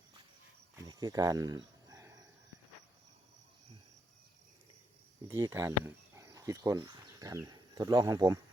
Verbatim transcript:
นี่คือการวิธีการคิดค้นการทดลองของผม